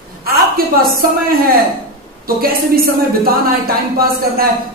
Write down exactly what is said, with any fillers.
आपके पास समय है तो कैसे भी समय बिताना है, टाइम पास करना है।